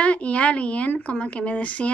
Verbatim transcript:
y alguien como que me decía